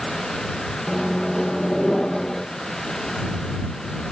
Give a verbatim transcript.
(no speech)